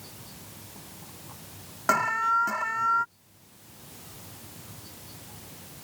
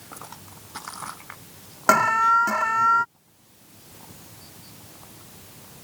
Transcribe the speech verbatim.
(no speech)